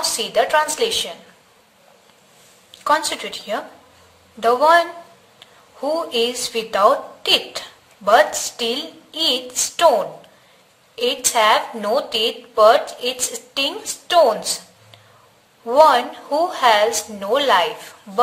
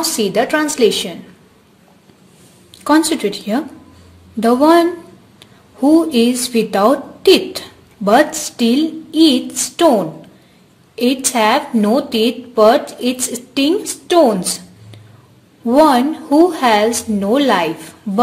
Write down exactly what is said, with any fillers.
See the translation. Constitute here. The one who is without teeth but still eats stone. It have no teeth but it stings stones. One who has no life but